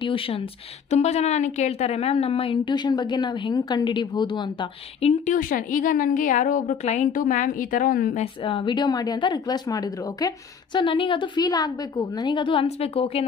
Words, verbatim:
Tuitions. ತುಂಬ ಜನ ನನಗೆ ಕೇಳ್ತಾರೆ, ಮ್ಯಾಮ್ ನಮ್ಮ ಇಂಟ್ಯೂಷನ್ ಬಗ್ಗೆ ನಾವು ಹೆಂಗೆ ಕಂಡುಹಿಡಿಬಹುದು ಅಂತ. ಇಂಟ್ಯೂಷನ್, ಈಗ ನನಗೆ ಯಾರೋ ಒಬ್ಬರು ಕ್ಲೈಂಟು ಮ್ಯಾಮ್ ಈ ಥರ ಒಂದು ಮೆಸ್ ವಿಡಿಯೋ ಮಾಡಿ ಅಂತ ರಿಕ್ವೆಸ್ಟ್ ಮಾಡಿದ್ರು. ಓಕೆ, ಸೊ ನನಗದು ಫೀಲ್ ಆಗಬೇಕು, ನನಗದು ಅನಿಸ್ಬೇಕು, ಓಕೆ